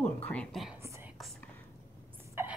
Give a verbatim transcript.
Ooh, I'm cramping. Six, seven.